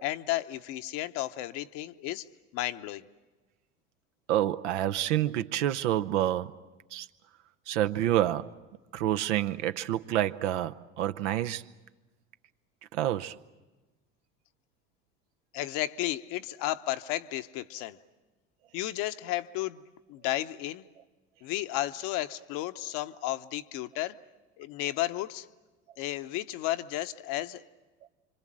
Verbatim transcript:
and the efficient of everything is mind blowing. Oh, I have seen pictures of uh, S- Sabua crossing. It's look like uh, organized chaos. Exactly, it's a perfect description. You just have to dive in. We also explored some of the cuter neighborhoods, eh, which were just as